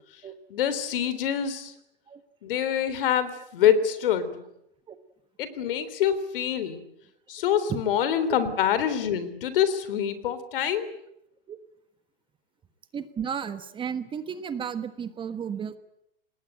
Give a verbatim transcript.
The sieges they have withstood. It makes you feel so small in comparison to the sweep of time. It does. And thinking about the people who built